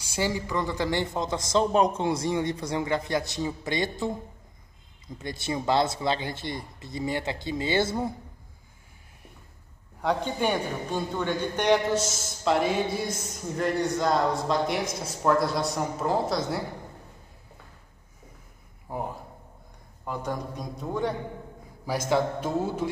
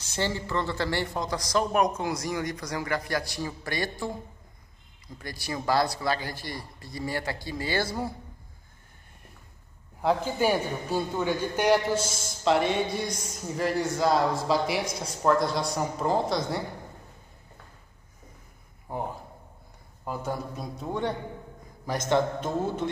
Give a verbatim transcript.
Semi-pronta também, falta só o balcãozinho ali, fazer um grafiatinho preto. Um pretinho básico lá que a gente pigmenta aqui mesmo. Aqui dentro, pintura de tetos, paredes, invernizar os batentes, que as portas já são prontas, né? Ó, faltando pintura, mas tá tudo